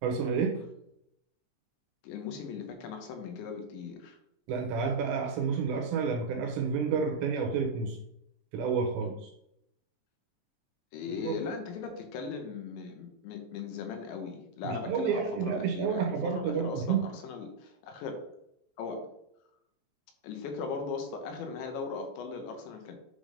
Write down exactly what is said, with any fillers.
ارسنال ايه؟ الموسم اللي فات كان احسن من كده بكتير. لا انت عارف بقى احسن موسم لارسنال لما كان ارسن فينجر تاني او تالت موسم، في الاول خالص. إيه لا انت كده بتتكلم من, من زمان قوي. لا انا مش قوي بتكلم على يعني، الفتره لا مش قوي، الاخيره. ما يعني الفتره حضرته الاخيره برضه. اصلا ارسنال اخر. هو الفكره برضه اصلا اخر نهائي دوري ابطال للارسنال كان